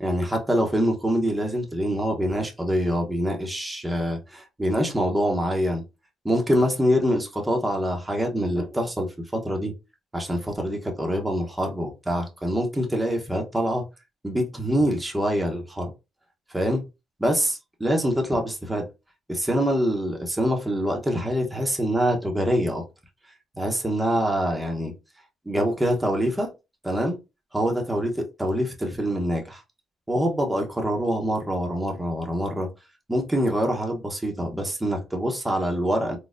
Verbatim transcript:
يعني حتى لو فيلم كوميدي لازم تلاقيه إن هو بيناقش قضية، بيناقش آه، بيناقش موضوع معين. ممكن مثلا يرمي إسقاطات على حاجات من اللي بتحصل في الفترة دي، عشان الفترة دي كانت قريبة من الحرب وبتاع. كان ممكن تلاقي إفيهات طالعة بتميل شوية للحرب، فاهم؟ بس لازم تطلع باستفادة. السينما السينما في الوقت الحالي تحس إنها تجارية أكتر، تحس إنها يعني جابوا كده توليفة، تمام، هو ده توليفة توليفة الفيلم الناجح، وهوبا بقى يكرروها مرة ورا مرة ورا مرة. ممكن يغيروا حاجات بسيطة، بس إنك تبص على الورق